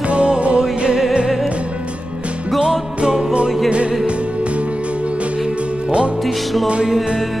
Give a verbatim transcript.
Tvoje, gotovo je, otišlo je.